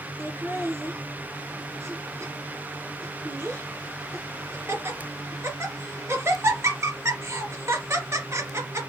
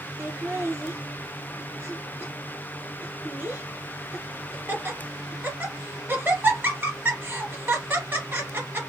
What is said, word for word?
They're crazy.